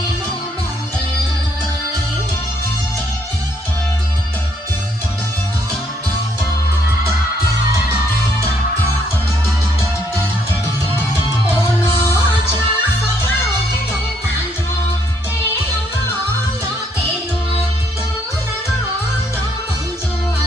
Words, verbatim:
(no speech)